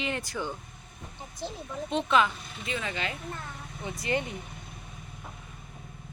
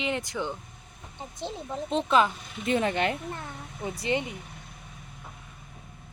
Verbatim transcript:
এনেছো? পোকা দিও না গায়ে। ও জেলি।